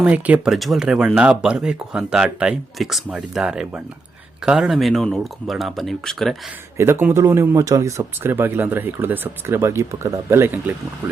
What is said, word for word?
ಸಮಯಕ್ಕೆ ಪ್ರಜ್ವಲ್ ರೇವಣ್ಣ ಬರಬೇಕು ಅಂತ ಟೈಮ್ ಫಿಕ್ಸ್ ಮಾಡಿದ್ದಾರೆ ರೇವಣ್ಣ. ಕಾರಣವೇನೋ ನೋಡ್ಕೊಂಬರೋಣ ಬನ್ನಿ ವೀಕ್ಷಕರೇ. ಇದಕ್ಕೂ ಮೊದಲು ನಿಮ್ಮ ಚಾನಲ್ಗೆ ಸಬ್ಸ್ಕ್ರೈಬ್ ಆಗಿಲ್ಲ ಅಂದ್ರೆ ಈ ಕೂಡಲೇ ಸಬ್ಸ್ಕ್ರೈಬ್ ಆಗಿ ಪಕ್ಕದ ಬೆಲ್ ಐಕಾನ್ ಕ್ಲಿಕ್ ಮಾಡ್ಕೊಳ್ಳಿ.